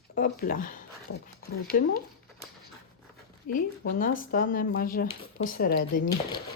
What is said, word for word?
Опля. Так, вкрутимо. І вона стане майже посередині.